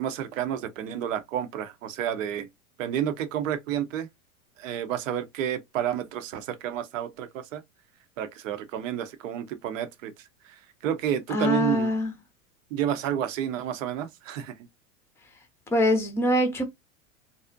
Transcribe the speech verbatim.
más cercanos dependiendo la compra, o sea, de, dependiendo qué compra el cliente, eh, vas a ver qué parámetros se acercan más a otra cosa para que se lo recomiende, así como un tipo Netflix. Creo que tú también Ah, llevas algo así, ¿no? Más o menos. pues no he hecho